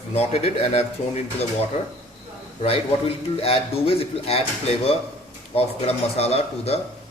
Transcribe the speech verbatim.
knotted it and I've thrown it into the water. Right, what will it will add do is it will add flavor of garam masala to the